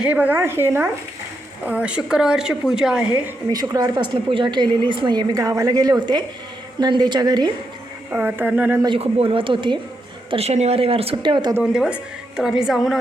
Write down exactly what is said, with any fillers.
हे बघा, हे ना शुक्रवारची पूजा आहे. मी शुक्रवारपासून पूजा केलेलीच नाही आहे. मी गावाला गेले होते नंदेच्या घरी, तर नणंद माझी खूप बोलवत होती, तर शनिवार रविवार सुट्ट्या होत्या दोन दिवस, तर आम्ही जाऊन